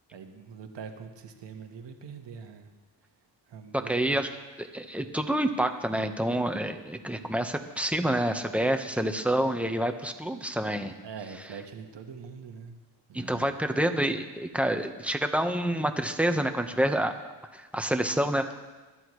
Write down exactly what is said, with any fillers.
Aí quando tá com o sistema ali, vai perder a, a Só que aí boa. acho que é- é- tudo impacta, né? Então é, é- começa por cima, né? C B F, seleção, e aí vai para os clubes também. É, reflete em todo mundo, né? Então vai Não, perdendo e, e, cara, chega a dar uma tristeza, né? Quando tiver a, a seleção, né?